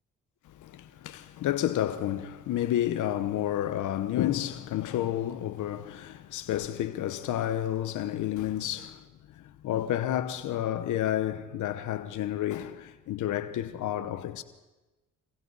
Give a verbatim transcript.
That's a tough one. Maybe uh, more uh, nuance, control over specific uh, styles and elements, or perhaps uh, A I that had generate interactive art of